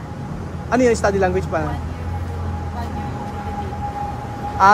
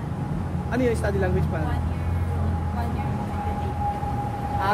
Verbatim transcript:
Ano yung study language pa? One year, one year